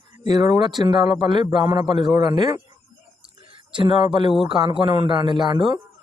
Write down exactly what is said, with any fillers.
ఈ రోడ్ కూడా చిండ్రాలపల్లి బ్రాహ్మణపల్లి రోడ్ అండి. చిండ్రాలపల్లి ఊరికి ఆనుకొని ఉంటుందండి ల్యాండ్.